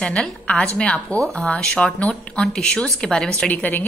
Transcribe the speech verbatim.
Channel. आज मैं आपको शॉर्ट नोट ऑन टिश्यूज के बारे में स्टडी करेंगे।